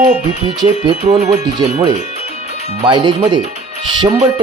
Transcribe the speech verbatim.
बीपीचे petrol व डिझेलमुळे मायलेजमध्ये शंभर